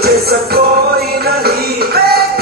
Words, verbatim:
कोई नहीं।